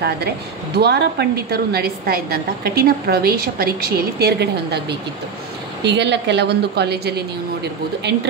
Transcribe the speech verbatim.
ಆದರೆ ದ್ವಾರ ಪಂಡಿತರು ನಡೆಸ್ತಾ ಇದ್ದಂಥ ಕಠಿಣ ಪ್ರವೇಶ ಪರೀಕ್ಷೆಯಲ್ಲಿ ತೇರ್ಗಡೆ ಹೊಂದಬೇಕಿತ್ತು. ಈಗೆಲ್ಲ ಕೆಲವೊಂದು ಕಾಲೇಜಲ್ಲಿ ನೀವು ನೋಡಿರ್ಬೋದು ಎಂಟ್ರೆನ್ಸ್